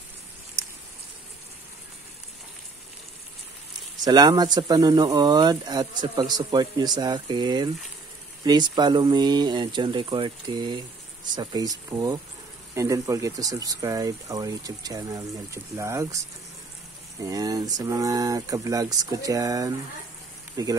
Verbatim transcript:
Salamat sa panonood at sa pag-support nyo sa akin. Please follow me and John Recorte sa Facebook. And don't forget to subscribe our YouTube channel, Meljo Vlogs. And sa mga ka-vlogs ko dyan,